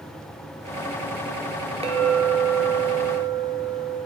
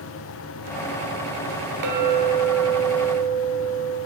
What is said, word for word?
(no speech)